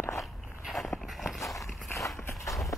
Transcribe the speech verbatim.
(no speech)